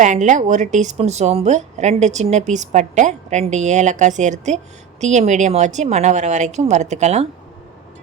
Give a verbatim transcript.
பேனில் ஒரு டீஸ்பூன் சோம்பு, ரெண்டு சின்ன பீஸ் பட்டை, ரெண்டு ஏலக்காய் சேர்த்து தீயை மீடியமாக வச்சு மணம் வர வரைக்கும் வறுத்துக்கலாம்.